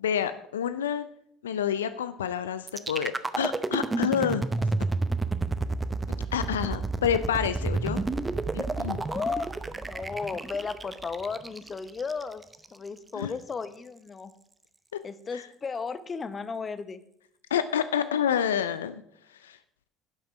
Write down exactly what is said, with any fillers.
Vea, una melodía con palabras de poder. Prepárese, ¿oyó? Oh, Vela, por favor, mis oídos, mis pobres oídos, no. Esto es peor que la mano verde.